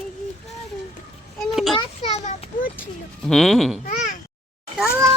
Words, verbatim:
એને માથામાં પૂછ્યું હમ હા